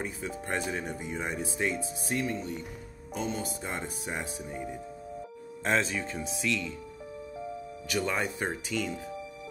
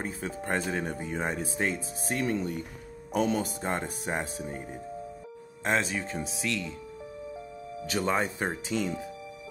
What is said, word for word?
forty-fifth President of the United States seemingly almost got assassinated. As you can see, July thirteenth